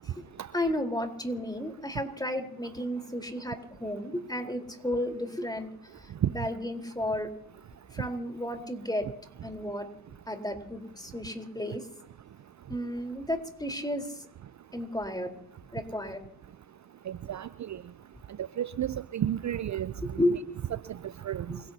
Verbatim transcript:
I know what you mean. I have tried making sushi at home and it's whole different ballgame for from what you get and what at that good sushi place. Mm, that's precious inquired required. Exactly. And the freshness of the ingredients makes such a difference.